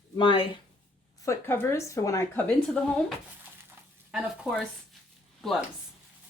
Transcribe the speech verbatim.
my foot covers for when I come into the home, and of course, gloves.